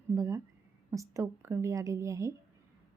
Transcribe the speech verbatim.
बघा मस्त उकळी आलेली आहे.